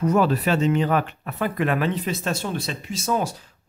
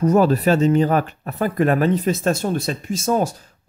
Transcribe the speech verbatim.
pouvoir de faire des miracles, afin que la manifestation de cette puissance